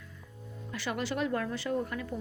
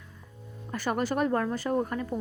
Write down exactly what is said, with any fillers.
আর সকাল সকাল বরমশাও ওখানে